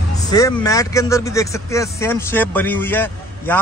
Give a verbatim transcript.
Same mat के अंदर भी देख सकते हैं सेम शेप बनी हुई है। यहाँ